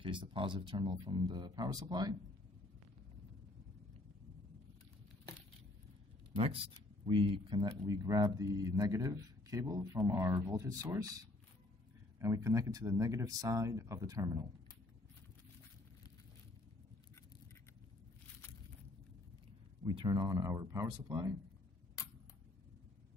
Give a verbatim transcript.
case the positive terminal from the power supply. Next, we connect, we grab the negative cable from our voltage source, and we connect it to the negative side of the terminal. We turn on our power supply.